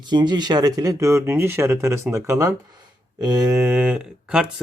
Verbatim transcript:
ikinci işaret ile dördüncü işaret arasında kalan e, kart